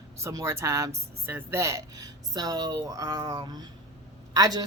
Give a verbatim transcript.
some more times since that. So um I just